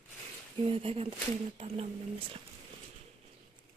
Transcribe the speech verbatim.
የሆነ ተቀንጥቶ የመጣ ምናምን ነው የሚመስለው።